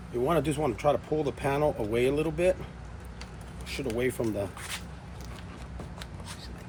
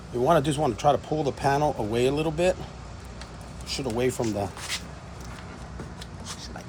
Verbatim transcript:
You want to just want to try to pull the panel away a little bit. Push it away from the, like